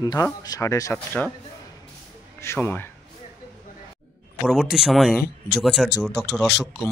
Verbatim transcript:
সন্ধ্যা সাড়ে সাতটা সময়। পরবর্তী সময়ে যোগাচার্য ডক্টর অশোক কুমার